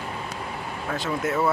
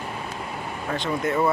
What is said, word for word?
Para sa T O